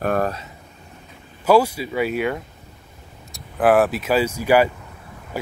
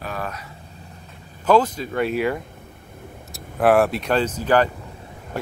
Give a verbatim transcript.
uh, post it right here uh, because you got